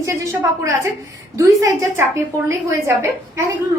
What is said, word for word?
নিচে যেসব আপুরা আছেন দুই সাইড যা চাপিয়ে পড়লেই হয়ে যাবে। এগুলো